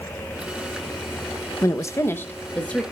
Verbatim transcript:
When it was finished, the three